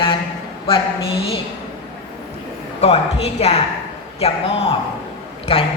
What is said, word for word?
วันนี้ก่อนที่จะจะมอบไก่